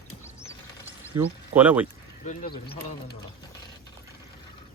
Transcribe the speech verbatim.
യോ കൊല പോയി.